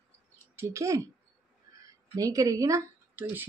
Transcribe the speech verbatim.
ठीक है, नहीं करेगी ना तो इसी